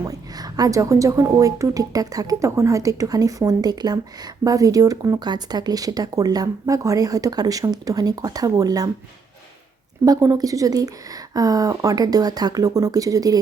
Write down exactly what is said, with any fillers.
আর যখন যখন ও একটু ঠিকঠাক থাকে তখন হয়তো একটুখানি ফোন দেখলাম বা ভিডিওর কোনো কাজ থাকলে সেটা করলাম, বা ঘরে হয়তো কারোর সঙ্গে একটুখানি কথা বললাম, বা কোনো কিছু যদি অর্ডার দেওয়া থাকলো, কোনো কিছু যদি